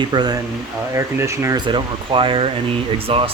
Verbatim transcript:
cheaper than uh, air conditioners. They don't require any exhaust